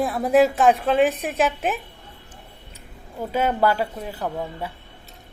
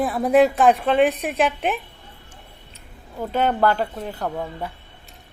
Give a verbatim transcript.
আমাদের কাঁচকলা এসছে চারটে, ওটা বাটা করে খাবো আমরা।